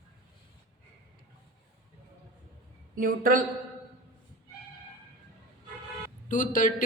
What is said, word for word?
neutral to thirty